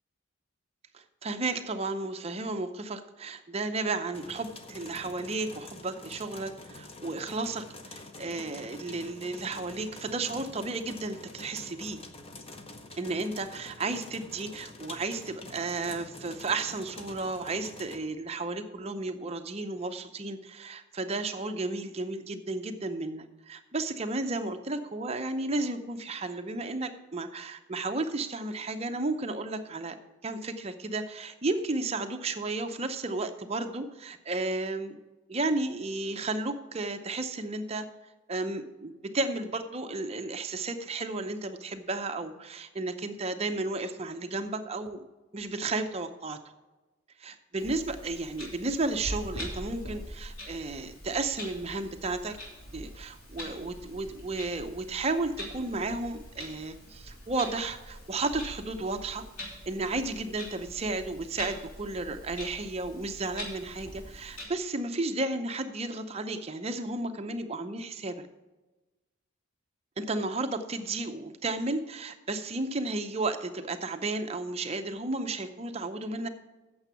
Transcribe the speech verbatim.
فاهماك طبعًا ومتفهمة موقفك، ده نابع عن حُبك للي حواليك وحُبك لشغلك وإخلاصك آآ لل للي حواليك، فده شعور طبيعي جدًا أنت بتحس بيه. إن أنت عايز تدّي وعايز تبقى في في أحسن صورة وعايز ت اللي حواليك كلّهم يبقوا راضيين ومبسوطين، فده شعور جميل، جميل جدًا، جدًا منّك. بس كمان زي ما قُلت لك هو يعني لازم يكون في حَل، بما إنّك ما ما حاولتش تعمل حاجة، أنا ممكن أقول لك على كام فكرة كده يمكن يساعدوك شوية وفي نفس الوقت برضه آمم، يعني يخلّوك آه، تحس إن أنت آمم، بتعمل برضه ال الإحساسات الحلوة اللي أنت بتحبها أو إنك أنت دايمًا واقف مع اللي جنبك أو مش بتخيب توقعاتهم. بالنسبة يعني بالنسبة للشغل أنت ممكن آآ تقسّم المهام بتاعتك آآ و وت وت و وتحاول تكون معاهم آآ واضح وحاطط حدود واضحة، إن عادي جدًا أنت بتساعد وبتساعد بكل ر أريحية ومش زعلان من حاجة، بس ما فيش داعي إن حد يضغط عليك، يعني لازم هم كمان يبقوا عاملين حسابك. أنت النهارده بتدّي وبتعمل، بس يمكن هييجي وقت تبقى تعبان أو مش قادر، هم مش هيكونوا اتعودوا منّك